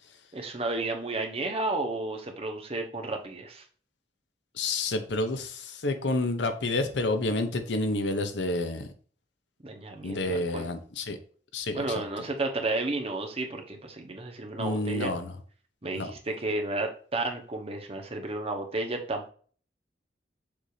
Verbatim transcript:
¿Es una bebida muy añeja o se produce con rapidez? Se produce con rapidez, pero obviamente tiene niveles de, Dañamiento de alcohol. de... Sí, sí, Bueno, no se exacto. tratará de vino, sí, porque pues el vino se sirve en una No, botella. no, Me no. dijiste que no era tan convencional servirlo en una botella, tan